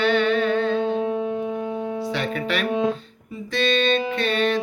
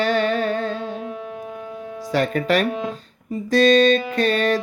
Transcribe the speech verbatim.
Second time. देखे